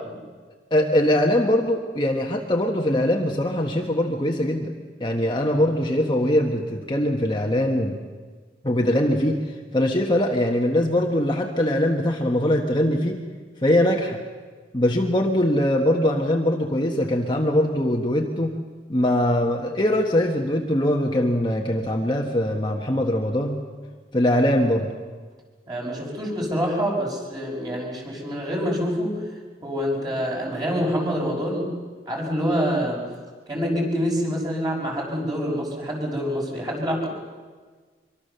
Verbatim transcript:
آه، الاعلام برضو يعني، حتى برضو في الاعلام بصراحه انا شايفها برضو كويسه جدا. يعني انا برضو شايفها وهي بتتكلم في الاعلان وبتغني فيه، فانا شايفها لا يعني من الناس برضو اللي حتى الاعلان بتاعها لما طلعت تغني فيه فهي ناجحه. بشوف برضو ال- برضو انغام برضو كويسه، كانت عامله برضو دويتو مع، ايه رايك صحيح في الدويتو اللي هو كان كانت عاملاه في مع محمد رمضان في الاعلام برضو؟ آه، ما شفتوش بصراحة، بس آه، يعني مش مش من غير ما اشوفه. هو انت انغام ومحمد رمضان، عارف اللي هو كأنك جبت ميسي مثلا يلعب مع حد من الدوري المصري، حد الدوري المصري، حد بيلعب